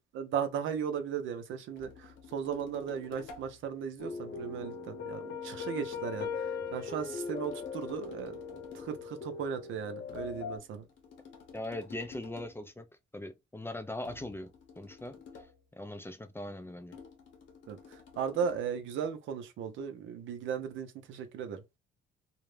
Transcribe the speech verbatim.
Daha daha iyi olabilir diye. Mesela şimdi son zamanlarda United maçlarında izliyorsan Premier Lig'den ya çıkışa geçtiler yani. Yani şu an sistemi oturtturdu. Yani tıkır tıkır top oynatıyor yani. Öyle diyeyim ben sana. Ya evet, genç çocuklarla çalışmak tabii. Onlara daha aç oluyor sonuçta. Ya onlarla çalışmak daha önemli bence. Evet. Arda, e, güzel bir konuşma oldu. Bilgilendirdiğin için teşekkür ederim.